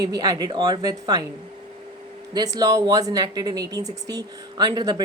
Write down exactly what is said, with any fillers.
may be added or with fine. This law was enacted in eighteen sixty under the